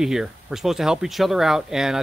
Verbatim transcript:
here. We're supposed to help each other out, and I